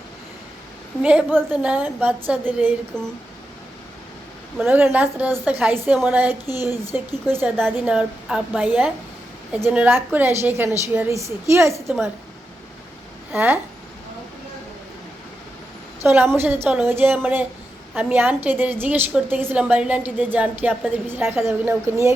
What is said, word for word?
মেয়ে বলতে না বাচ্চাদের এরকম মনে করেন নাস্তা রাস্তা খাইছে মনে হয় কি হয়েছে কি কইছে দাদি না আপ ভাইয়া এর জন্য রাগ করে আসে এখানে শুয়ে রয়েছে। কি হয়েছে তোমার? হ্যাঁ চলো আম্মুর সাথে চলো। ওই যে মানে আমি আন্টিদের জিজ্ঞেস করতে গেছিলাম বাড়ির আন্টিদের যে আন্টি আপনাদের পিছিয়ে রাখা যাবে কিনা, ওকে নিয়ে